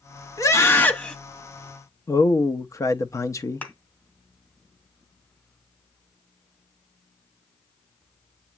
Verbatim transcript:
Oh, cried the pine tree.